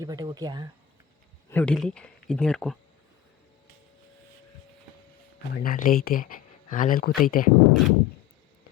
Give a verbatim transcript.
ಈ ಬಟ್ಟೆ ಓಕೆಯಾ ನೋಡಿಲಿ ಇದನ್ನೇ ಹರ್ಕೊ ಅವಣ್ಣ ಅಲ್ಲೇ ಐತೆ ಹಾಲಲ್ಲಿ ಕೂತೈತೆ